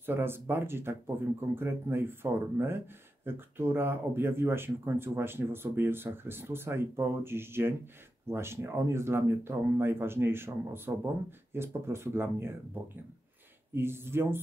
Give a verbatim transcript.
coraz bardziej, tak powiem, konkretnej formy, która objawiła się w końcu właśnie w osobie Jezusa Chrystusa i po dziś dzień właśnie On jest dla mnie tą najważniejszą osobą, jest po prostu dla mnie Bogiem. I w związku